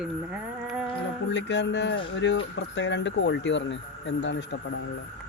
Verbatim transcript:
പിന്നെ പുള്ളിക്കാരൻ്റെ ഒരു പ്രത്യേക രണ്ട് ക്വാളിറ്റി പറഞ്ഞു എന്താണ് ഇഷ്ടപ്പെടാനുള്ളത്?